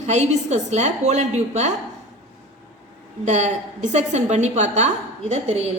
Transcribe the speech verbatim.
ஹைபிஸ்கஸில் pollen டியூப்பை dissection பண்ணி பார்த்தா இதை தெரியலாம்.